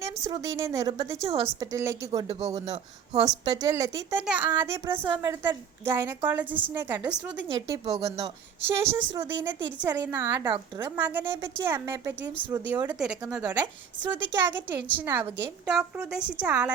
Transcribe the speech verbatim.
ശ്രുതിനെ നിർബന്ധിച്ച് ഹോസ്പിറ്റലിലേക്ക് കൊണ്ടുപോകുന്നു. ഹോസ്പിറ്റലിലെത്തി തൻ്റെ ആദ്യ പ്രസവം എടുത്ത ഗൈനക്കോളജിസ്റ്റിനെ കണ്ട് ശ്രുതി ഞെട്ടിപ്പോകുന്നു. ശേഷം ശ്രുതിനെ തിരിച്ചറിയുന്ന ആ ഡോക്ടർ മകനെ പറ്റിയും അമ്മയെപ്പറ്റിയും ശ്രുതിയോട് തിരക്കുന്നതോടെ ശ്രുതിക്ക് ആകെ ടെൻഷൻ ആവുകയും ഡോക്ടർ ഉദ്ദേശിച്ച ആളെ